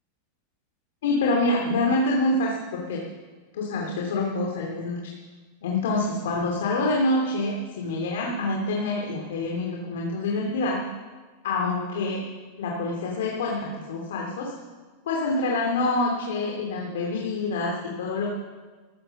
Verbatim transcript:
Sí, pero mira, realmente es muy fácil porque, tú sabes, yo solo puedo salir de noche. Entonces, cuando salgo de noche, si me llegan a detener y a pedir mis documentos de identidad, aunque la policía se dé cuenta que son falsos, pues entre la noche y las bebidas y todo lo